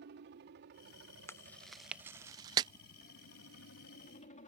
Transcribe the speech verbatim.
(no speech)